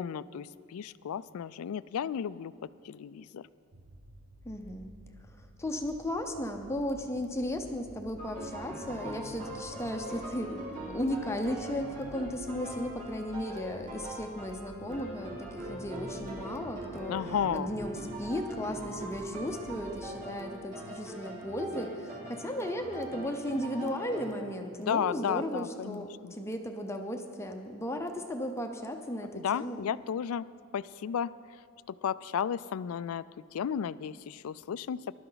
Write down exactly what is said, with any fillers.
комнату и спишь. Классно же. Нет, я не люблю под телевизор. Мгм. Слушай, ну классно, было очень интересно с тобой пообщаться. Я все-таки считаю, что ты уникальный человек в каком-то смысле, ну, по крайней мере, из всех моих знакомых э, таких людей очень мало, кто Ага. днем спит, классно себя чувствует и считает это исключительно пользой. Хотя, наверное, это больше индивидуальный момент. Да, Ну, да, здорово, да, что конечно. тебе это в удовольствие. Была рада с тобой пообщаться на эту Да, тему. я тоже. Спасибо, что пообщалась со мной на эту тему. Надеюсь, еще услышимся.